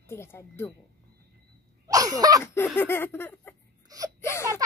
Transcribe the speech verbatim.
tiga satu.